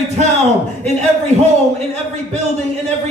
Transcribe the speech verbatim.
town, in every home, in every building, in every